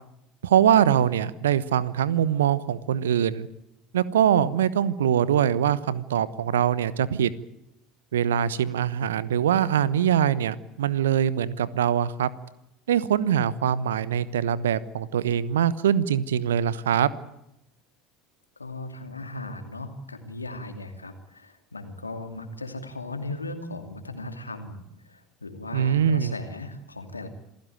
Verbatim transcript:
เพราะว่าเราเนี่ยได้ฟังทั้งมุมมองของคนอื่นแล้วก็ไม่ต้องกลัวด้วยว่าคำตอบของเราเนี่ยจะผิดเวลาชิมอาหารหรือว่าอ่านนิยายเนี่ยมันเลยเหมือนกับเราอะครับได้ค้นหาความหมายในแต่ละแบบของตัวเองมากขึ้นจริงๆเลยล่ะครับ ก็ทั้งอาหารเนาะกับนิยายเนี่ยครับมันก็มักจะสะท้อนในเรื่องของวัฒนธรรมหรือว่าอืกระแสมของแต่ละ